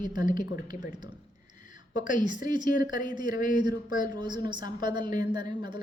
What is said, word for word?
ఈ తల్లికి కొడుక్కి పెడుతుంది. ఒక ఇస్త్రీ చీర ఖరీదు ఇరవై ఐదు రూపాయల రోజును సంపాదన లేనిదని మొదలు